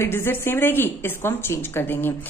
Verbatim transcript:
Digit same रहेगी, इसको हम चेंज कर देंगे।